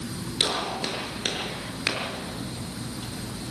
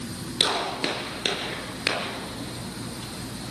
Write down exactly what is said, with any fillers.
(no speech)